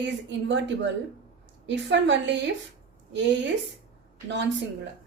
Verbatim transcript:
is invertible if and only if A is non-singular.